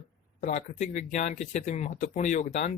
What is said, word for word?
प्राकृतिक विज्ञान के क्षेत्र में महत्वपूर्ण योगदान